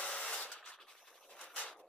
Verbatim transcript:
(no speech)